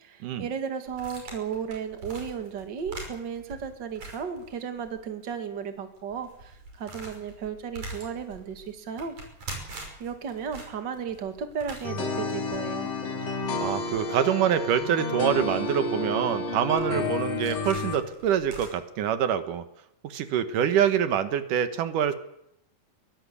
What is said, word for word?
음. 예를 들어서 겨울엔 오리 온자리, 봄엔 사자자리처럼 계절마다 등장인물을 바꿔 가족 맞는 별자리 동화를 만들 수 있어요. 이렇게 하면 밤하늘이 더 특별하게 느껴질 거예요. 아, 그 가족만의 별자리 동화를 만들어 보면 밤하늘을 보는 게 훨씬 더 특별해질 것 같긴 하더라고. 혹시 그 별 이야기를 만들 때 참고할